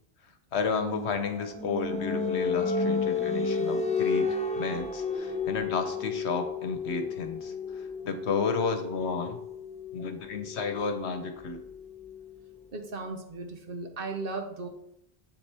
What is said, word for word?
I remember finding this old, beautifully illustrated edition of Greek myths in a dusty shop in Athens. The cover was worn, but the inside was magical. That sounds beautiful. I love those.